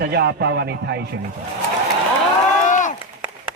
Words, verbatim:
સજા અપાવવાની થાય છે મિત્રો।